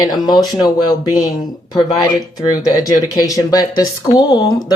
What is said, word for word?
and emotional well-being provided through the adjudication. But the school,